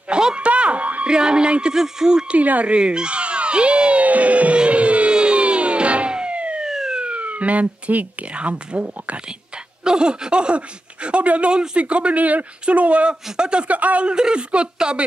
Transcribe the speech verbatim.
Hoppa! Ramla inte för fort, lilla Rut. Men Tigger, han vågade inte. Oh, oh, om jag någonsin kommer ner så lovar jag att jag ska aldrig skutta mer.